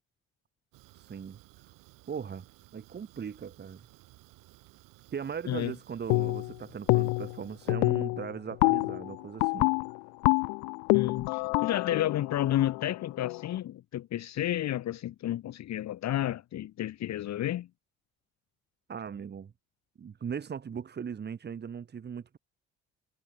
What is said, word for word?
Sim. Porra, aí complica, cara. Porque a maioria das é. vezes quando você tá tendo problema de performance é um driver desatualizado, uma coisa assim. Hum. Tu já teve algum problema técnico assim, no teu P C, algo assim que tu não conseguia rodar e teve que resolver? Ah, amigo, nesse notebook, felizmente, ainda não tive muito